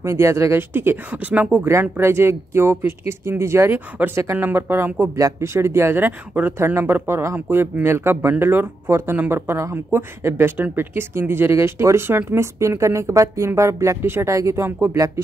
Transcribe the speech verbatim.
में दिया जाएगा, ठीक है। और इसमें हमको ग्रैंड प्राइज है कि वो फिस्ट की स्किन दी जा रही है, और सेकंड नंबर पर हमको ब्लैक टी शर्ट दिया जा रहा है, और थर्ड नंबर पर हमको ये मेल का बंडल, और फोर्थ नंबर पर हमको ये वेस्टर्न पेट की स्किन दी जा रही है। और इस इवेंट में स्पिन करने के बाद तीन बार ब्लैक टी शर्ट आएगी तो हमको ब्लैक टी